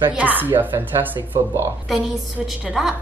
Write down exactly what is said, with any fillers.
expect yeah. to see a fantastic football. Then he switched it up.